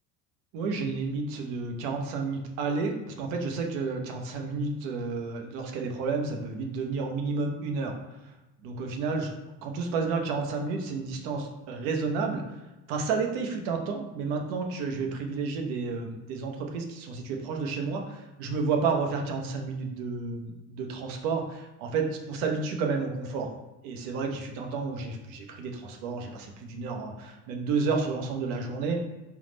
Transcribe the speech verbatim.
Oui, j'ai une limite de quarante-cinq minutes aller, parce qu'en fait, je sais que quarante-cinq minutes, heu, lorsqu'il y a des problèmes, ça peut vite devenir au minimum une heure. Donc au final, j quand tout se passe bien, quarante-cinq minutes, c'est une distance raisonnable. Enfin, ça l'était, il fut un temps, mais maintenant que je vais privilégier des, hem, des entreprises qui sont situées proches de chez moi, je me vois pas refaire quarante-cinq minutes de de transport. En fait, on s'habitue quand même au confort et c'est vrai qu'il fut un temps où j'ai j'ai pris des transports, j'ai passé plus d'une heure, heu, même deux heures sur l'ensemble de la journée.